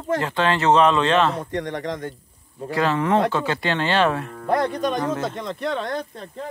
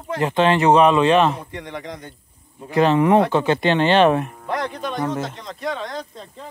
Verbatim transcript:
Pues. Ya está en yugarlo ya. Como tiene la grande. Que nunca que tiene llave. Vaya, aquí está la yuta, quien la quiera, este, aquí.